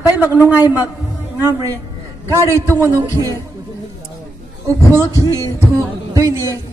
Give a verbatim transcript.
Kay magnungay mag ngamre kari tungo nungki upul ki tu duini